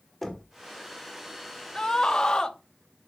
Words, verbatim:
(no speech)